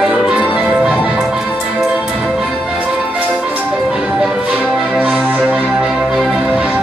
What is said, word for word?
(no speech)